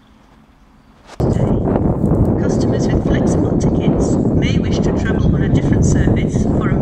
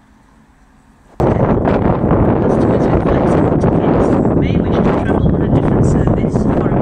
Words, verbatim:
Customers with flexible tickets may wish to travel on a different service for a